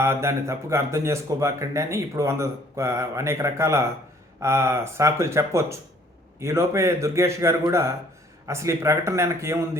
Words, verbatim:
దాన్ని తప్పుగా అర్థం చేసుకోబాకండి అని ఇప్పుడు వంద అనేక రకాల సాకులు చెప్పవచ్చు. ఈలోపే దుర్గేష్ గారు కూడా అసలు ఈ ప్రకటన వెనక ఏముంది,